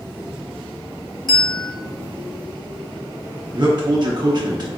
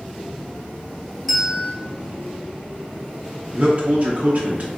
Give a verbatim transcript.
Look towards your coachment.